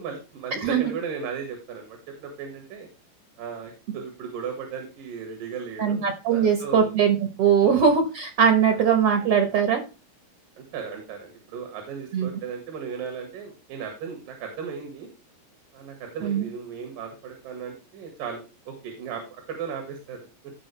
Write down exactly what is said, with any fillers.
మళ్ళీ మళ్ళీ సెకండ్ గూడా నేను అదే జెప్తానన్నమాట. చెప్పినప్పుడేంటంటే ఆహ్, ఇప్పుడు ఇప్పుడు గొడవ పడడానికి రెడీగా లేడు. నన్నర్థం ఆహ్, సో జేసుకోవట్లేదు నువ్వు అన్నట్టుగా మాట్లాడతారా? అంటారు. అంటారండి. ఇప్పుడు అర్థం హ్మ్. చేసుకోవట్లేదంటే మనం వినాలంటే నేను అర్థం నాకర్థమైంది. ఆ! నాకర్థమైంది. హ్మ్. నువ్వేం బాధపడకు అనంటే చాలు. ఓకే. ఇంగ అక్కడితోని ఆపేస్తారు.